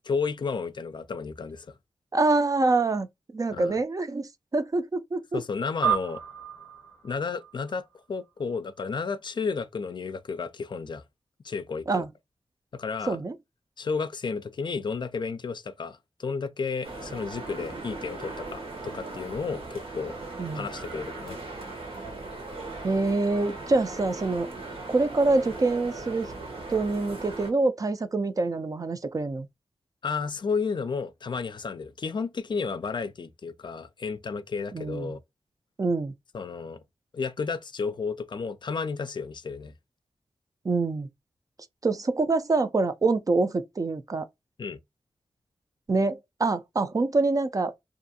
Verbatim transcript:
教育ママみたいなのが頭に浮かんでさ。ああ、なんかね。そうそう、生の、灘、灘高校だから、灘中学の入学が基本じゃん。中高一貫。だから、ね、小学生の時にどんだけ勉強したか、どんだけその塾でいい点を取ったかとかっていうのを結構話してくれるかね。うん、えー、じゃあさ、その、これから受験する人に向けての対策みたいなのも話してくれるの？ああ、そういうのもたまに挟んでる。基本的にはバラエティっていうか、エンタメ系だけど、うん。うん、その、役立つ情報とかもたまに出すようにしてるね。うん。きっとそこがさ、ほら、オンとオフっていうか、うん。ね。あ、あ、本当になんか、